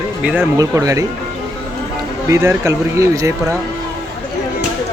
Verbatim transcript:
ಬೀದರ್ ಮುಗಲ್ಕೋಟ್ ಗಾಡಿ, ಬೀದರ್ ಕಲಬುರಗಿ ವಿಜಯಪುರ